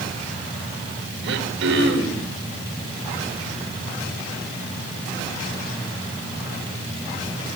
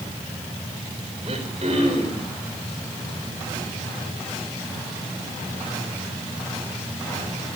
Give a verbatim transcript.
(no speech)